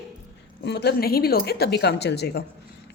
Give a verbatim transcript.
मतलब नहीं भी लोगे तब भी काम चल जाएगा।